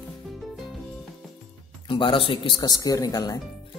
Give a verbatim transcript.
बारह सौ इक्कीस का स्क्वायर निकालना है।